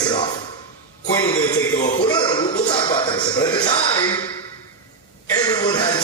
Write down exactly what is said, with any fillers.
it off. Queen was going to take the off. Well, no, no, we'll, we'll talk about that in a second. But at the time, everyone had